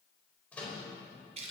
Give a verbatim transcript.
(no speech)